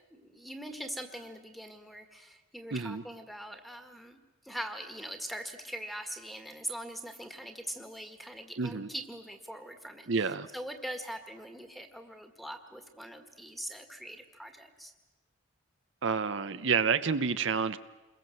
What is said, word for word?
You mentioned something in the beginning where you were Mhm. talking about um, how you know it starts with curiosity, and then as long as nothing kind of gets in the way, you kind of get mo- Mhm. keep moving forward from it. Yeah. So, what does happen when you hit a roadblock with one of these uh, creative projects? Uh, yeah, that can be challenging